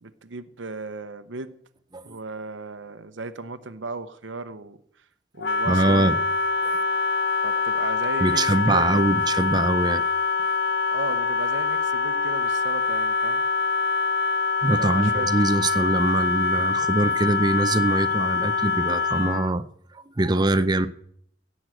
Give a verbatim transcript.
بتجيب آه، بيض وزي طماطم بقى وخيار و- وبصل، اه، فبتبقى زي ميكس بتشبع كده. قوي بتشبع قوي يعني. اه بتبقى زي ميكس بيض كده بالسلطة يعني، فاهم؟ ده ومعاه طعمه شوية. لذيذ اصلا لما ال- الخضار كده بينزل ميته على الاكل بيبقى طعمها بيتغير جامد.